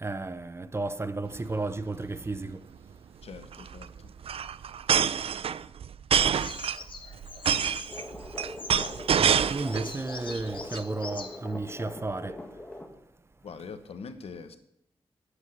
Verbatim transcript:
è tosta a livello psicologico oltre che fisico. Certo, certo. Tu invece che lavoro ambisci a fare? Guarda, io attualmente